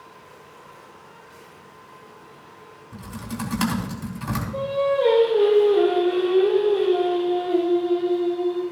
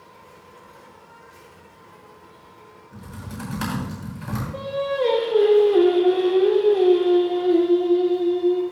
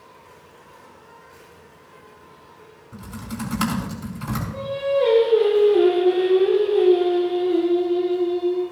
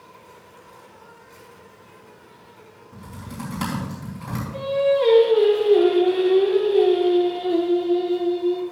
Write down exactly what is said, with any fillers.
(no speech)